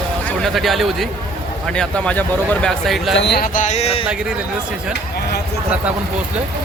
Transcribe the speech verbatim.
सोडण्यासाठी आली होती आणि आता माझ्या बरोबर बॅक साईडला रत्नागिरी रेल्वे स्टेशन. तर आता आपण पोहोचलोय.